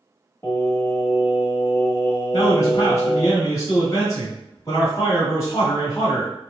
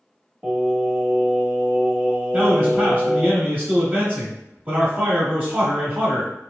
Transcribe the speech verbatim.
Now it has passed and the enemy is still advancing, but our fire grows hotter and hotter.